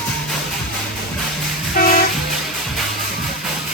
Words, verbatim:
(no speech)